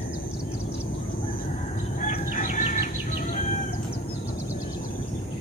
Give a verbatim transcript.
(no speech)